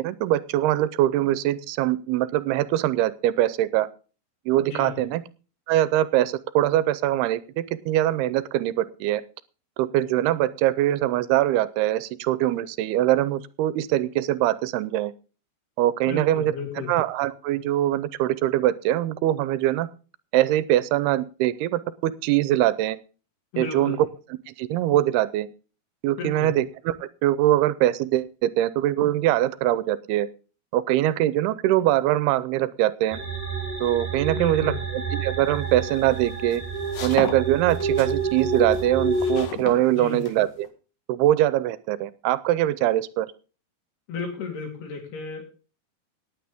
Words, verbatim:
है ना, तो बच्चों को मतलब छोटी उम्र से सम मतलब महत्व समझाते हैं पैसे का। ये वो दिखाते हैं जी, ना कि कितना ज़्यादा पैसा थोड़ा-सा पैसा कमाने के लिए कितनी ज़्यादा मेहनत करनी पड़ती है। तो फिर जो है ना बच्चा फिर समझदार हो जाता है ऐसी छोटी उम्र से ही, अगर हम उसको इस तरीके से बातें समझाएँ। और कहीं न कहीं बिल्कुल, मुझे लगता है बिल्कुल। ना हर कोई जो मतलब छोटे-छोटे बच्चे हैं उनको हमें जो है ना ऐसे ही पैसा ना दे के मतलब कुछ चीज़ दिलाते हैं या जो बिल्कुल, उनको पसंद की चीज़ है ना वो दिलाते हैं। क्योंकि मैंने बिल्कुल। देखा है ना बच्चों को अगर पैसे दे देते हैं तो बिल्कुल उनकी आदत खराब हो जाती है और कहीं न कहीं जो ना फिर वो बार-बार माँगने लग जाते हैं। तो कहीं न कहीं मुझे लगता है कि अगर हम पैसे ना दे के उन्हें अगर जो है ना अच्छी-खासी चीज़ दिलाते हैं, उनको खिलौने-विलौने जी। दिलाते हैं, तो वो ज़्यादा बेहतर है। आपका क्या विचार है इस पर? बिल्कुल, बिल्कुल। देखिए